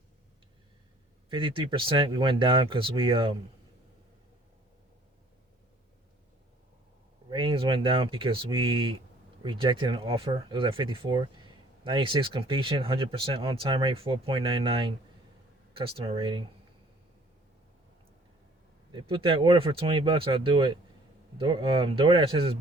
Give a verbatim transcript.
fifty-three percent we went down because we um ratings went down because we rejected an offer. It was at fifty-four. ninety-six completion, one hundred percent on time rate, four point nine nine customer rating. They put that order for twenty bucks, I'll do it. Door, um, DoorDash says it's